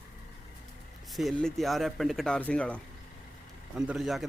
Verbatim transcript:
Sale ਲਈ ਤਿਆਰ ਹੈ ਪਿੰਡ ਕਟਾਰ ਸਿੰਘ ਵਾਲਾ। ਅੰਦਰ ਜਾ ਕੇ